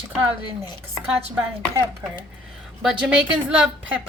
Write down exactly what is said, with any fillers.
She called it next. Scotch bonnet pepper. But Jamaicans love pepper.